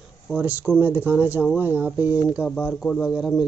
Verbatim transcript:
और इसको मैं दिखाना चाहूँगा, यहाँ पे ये इनका बार कोड वगैरह मिल